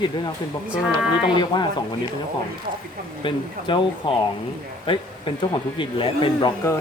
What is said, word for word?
ผิดด้วยนะเป็นบล็อกเกอร์นี่ต้องเรียกว่าสองคนนี้เป็นเจ้าของเป็นเจ้าของเอ้ยเป็นเจ้าของธุรกิจและเป็นบล็อกเกอร์